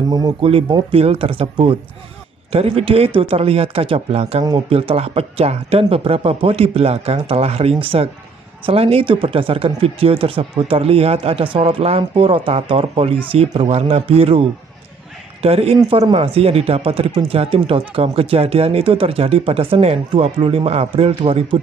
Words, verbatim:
memukuli mobil tersebut. Dari video itu terlihat kaca belakang mobil telah pecah dan beberapa bodi belakang telah ringsek. Selain itu, berdasarkan video tersebut terlihat ada sorot lampu rotator polisi berwarna biru. Dari informasi yang didapat tribun jatim titik com, kejadian itu terjadi pada Senin dua puluh lima April dua ribu dua puluh